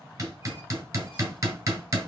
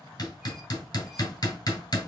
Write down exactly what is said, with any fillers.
(no speech)